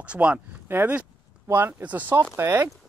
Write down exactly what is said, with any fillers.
box one. Now this one is a soft bag,